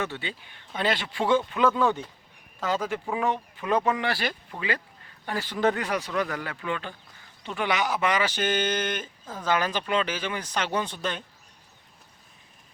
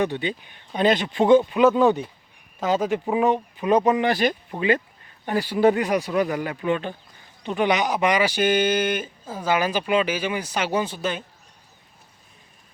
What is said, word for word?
होते आणि असे फुग फुलत नव्हते, तर आता ते पूर्ण फुलं पण असे फुगलेत आणि सुंदर दिसायला सुरुवात झालेला आहे प्लॉट. टोटल हा बाराशे झाडांचा प्लॉट आहे, याच्यामध्ये सागवानसुद्धा आहे.